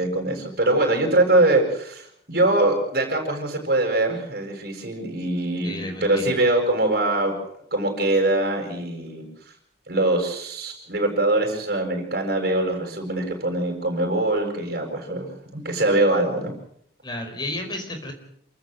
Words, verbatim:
con eso. Pero bueno, yo trato de... Yo de acá pues no se puede ver, es difícil, Sí, y, me pero sí imagino. veo cómo va, cómo queda y los Libertadores y Sudamericana veo los resúmenes que pone Conmebol, que ya pues, bueno, aunque sea veo algo, ¿no? Claro. Y ahí este,